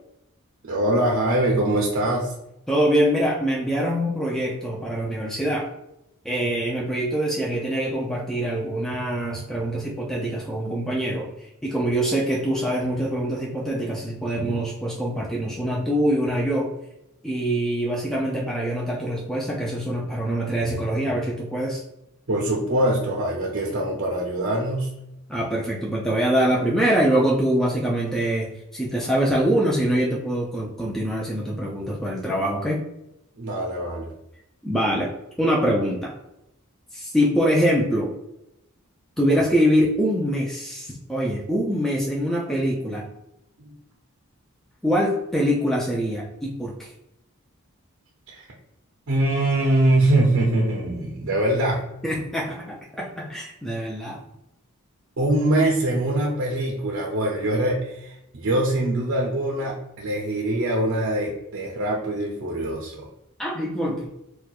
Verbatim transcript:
Hola Jaime, ¿cómo estás? Todo bien, mira, me enviaron un proyecto para la universidad. Eh, en el proyecto decía que yo tenía que compartir algunas preguntas hipotéticas con un compañero. Y como yo sé que tú sabes muchas preguntas hipotéticas, así podemos pues compartirnos una tú y una yo. Y básicamente para yo anotar tu respuesta, que eso es una, para una materia de psicología, a ver si tú puedes. Por supuesto, Jaime, aquí estamos para ayudarnos. Ah, perfecto, pues te voy a dar la primera y luego tú básicamente, si te sabes alguna, si no, yo te puedo co- continuar haciéndote preguntas para el trabajo, ¿ok? Dale, vale. Vale, una pregunta. Si, por ejemplo, tuvieras que vivir un mes, oye, un mes en una película, ¿cuál película sería y por qué? Mm, de verdad, De verdad. un mes en una película. Bueno, yo, re- yo sin duda alguna elegiría una de, de Rápido y Furioso. Ah, ¿y por qué?